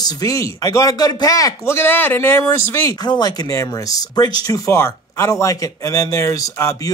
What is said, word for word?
V. I got a good pack. Look at that, an Amorous V. I don't like an Amorous. Bridge too far. I don't like it. And then there's uh, Beautiful.